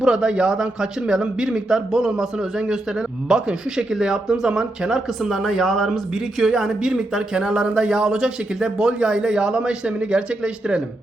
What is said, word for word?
Burada yağdan kaçırmayalım. Bir miktar bol olmasına özen gösterelim. Bakın şu şekilde yaptığım zaman kenar kısımlarına yağlarımız birikiyor. Yani bir miktar kenarlarında yağ olacak şekilde bol yağ ile yağlama işlemini gerçekleştirelim.